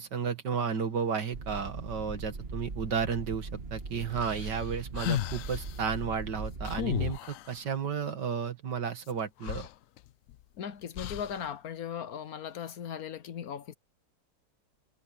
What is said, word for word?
प्रसंग किंवा अनुभव आहे का अ, ज्याचं तुम्ही उदाहरण देऊ शकता, की हां, यावेळेस माझा खूपच ताण वाढला होता आणि हो. नेमकं कशामुळं अ, तुम्हाला असं वाटलं? नक्कीच. म्हणजे बघा ना, आपण जेव्हा अ, मला तर असं झालेलं, की मी ऑफिस